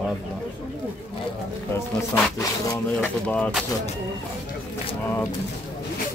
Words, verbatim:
Ładna. Wezmę sam z tej strony, ja zobaczę. Ładna.